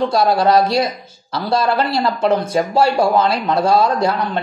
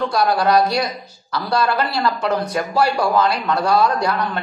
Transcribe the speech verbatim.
காரகராகிய அங்காரகன் எனப்படும் செவ்வாய் பகவானை மனதார தியானம்